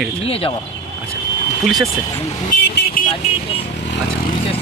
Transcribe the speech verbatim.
নিয়ে যাওয়া। আচ্ছা, পুলিশ এসছে? আচ্ছা।